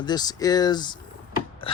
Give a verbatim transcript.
This is